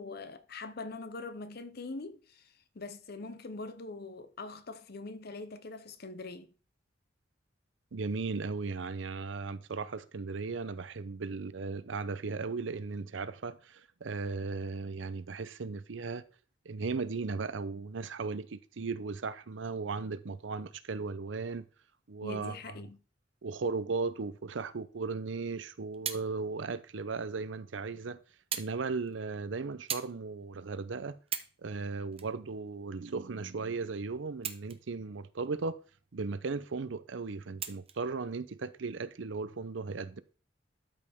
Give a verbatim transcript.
وحابة ان انا اجرب مكان تاني، بس ممكن برضو اخطف يومين تلاتة كده في اسكندرية. جميل أوي يعني. أنا بصراحة اسكندرية أنا بحب ال- القعدة فيها أوي، لأن أنت عارفة آه يعني بحس إن فيها إن هي مدينة بقى وناس حواليك كتير وزحمة، وعندك مطاعم أشكال وألوان هي و... دي حقيقة. وخروجات وفسح وكورنيش و... وأكل بقى زي ما أنت عايزة. إنما ال- دايما شرم والغردقة آه وبرضو السخنة شوية زيهم، إن أنت مرتبطة بمكان الفندق قوي، فانت مضطره ان انت تاكلي الاكل اللي هو الفندق هيقدم.